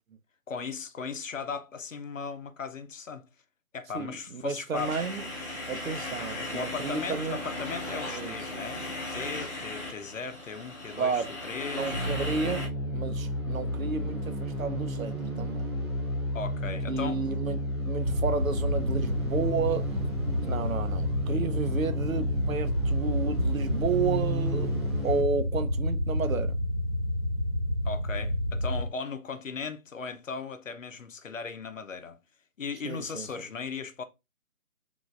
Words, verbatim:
Com isso, com isso já dá assim uma, uma casa interessante. É pá, mas Sim, se fosses mas para também, atenção, o já queria apartamento, o também, apartamento é os três, né? T, T, T0, T um, T dois, claro, não T três. queria, mas não queria muito afastado do centro também. Ok, então, E muito, muito fora da zona de Lisboa, não, não, não. Queria viver perto de Lisboa ou quanto muito na Madeira. ok. Então, ou no continente, ou então até mesmo se calhar aí na Madeira. E, e Sim, nos sim, Açores, sim. não irias para